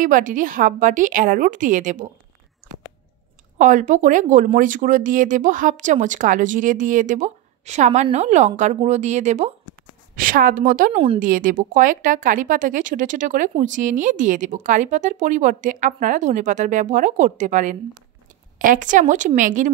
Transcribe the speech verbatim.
এই বাটিরই হাফ বাটি অ্যারারুট দিয়ে দেব। অল্প করে গোলমরিচ গুঁড়ো দিয়ে দেব, হাফ চামচ কালো জিরে দিয়ে দেব, সামান্য লঙ্কার গুঁড়ো দিয়ে দেব, স্বাদ মতো নুন দিয়ে দেব, কয়েকটা কারি পাতাকে ছোটো ছোটো করে কুচিয়ে নিয়ে দিয়ে দেব। কারি পাতার পরিবর্তে আপনারা ধনে পাতার ব্যবহারও করতে পারেন। এক চামচ ম্যাগির